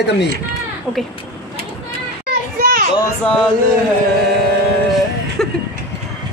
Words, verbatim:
okay सौ साल है